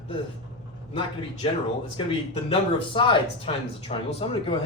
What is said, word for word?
the not going to be general. It's going to be the number of sides times the triangle. So I'm going to go ahead